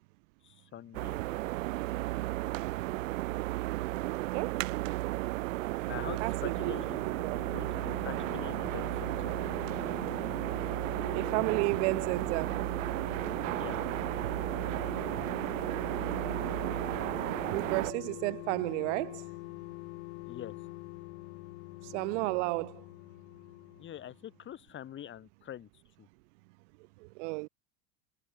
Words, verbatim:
sunshine. Okay, Uh, how do you find your basically family events in Zambia? a family event center. Yeah. Because since you said family, right? Yes. So I'm not allowed. Yeah, I say close family and friends too. Oh,